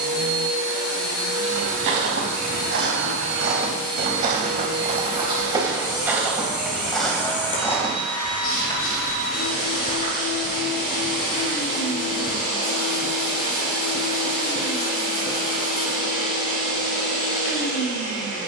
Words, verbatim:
(no speech)